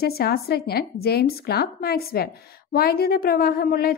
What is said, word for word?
ശാസ്ത്രജ്ഞൻ James clerk Maxwell. വൈദ്യുത പ്രവാഹമുള്ള